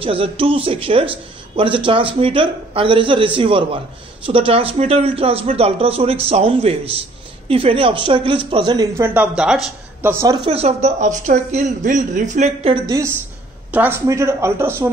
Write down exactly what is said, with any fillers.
which has a two sections. One is a transmitter and there is a receiver one. So the transmitter will transmit the ultrasonic sound waves. If any obstacle is present in front of that, the surface of the obstacle will reflect this transmitted ultrasonic